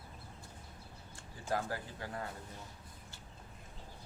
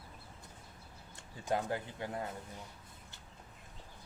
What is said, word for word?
ติดตามได้คลิปกันหน้าเลยพี่น้อง